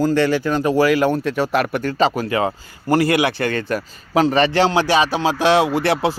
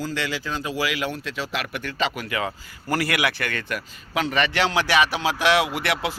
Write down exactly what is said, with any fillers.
होऊन दिल्याच्यानंतर वळी लावून त्याच्यावर ताडपत्री टाकून ठेवा म्हणून हे लक्षात घ्यायचं. पण राज्यामध्ये आता मात्र उद्यापासून